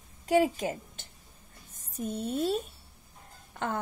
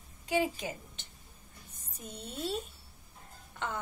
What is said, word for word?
cricket. C